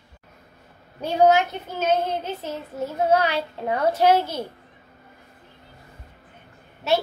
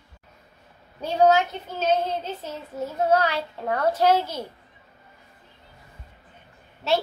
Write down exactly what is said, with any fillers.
Leave a like if you know who this is. Leave a like and I'll tell you.